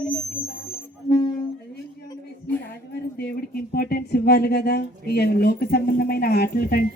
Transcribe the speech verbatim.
ఆదివారం దేవుడికి ఇంపార్టెన్స్ ఇవ్వాలి కదా, ఈ లోక సంబంధమైన ఆటల కంటే